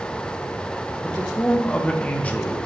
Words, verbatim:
At the core of an angel